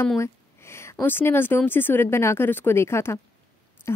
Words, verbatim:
मुँह है। उसने मजलूम सी सूरत बनाकर उसको देखा था।